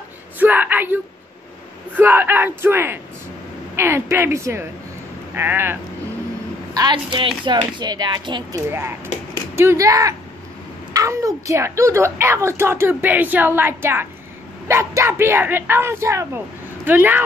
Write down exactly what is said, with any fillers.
Swell are you? Swell are twins. And babysitter. Uh, I think so. Said I can't do that. Do that? I don't care. You don't ever talk to a babysitter like that. Let that be it. It's unacceptable. But now.